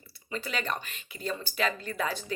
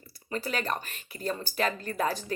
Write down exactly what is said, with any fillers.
Muito, muito legal. Queria muito ter a habilidade dele.